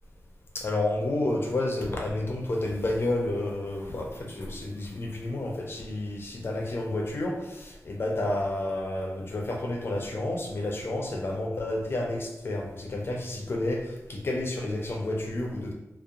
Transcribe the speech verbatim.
Alors en gros, tu vois, c'est- admettons que toi tu as une bagnole, euh, bah, en fait c'est c'est ni plus ni moins, en fait, si, si tu as un accident de voiture, et bah, t'as- tu vas faire tourner ton assurance, mais l'assurance elle va mandater un expert. Donc, c'est quelqu'un qui s'y connaît, qui est calé sur les accidents de voiture ou de